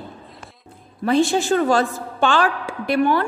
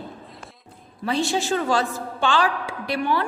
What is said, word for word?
Mahishasur was part demon